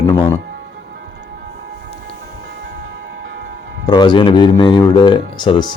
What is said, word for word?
മാണ്. പ്രവാചകൻ നബി തിരുമേനിയുടെ സദസ്സ്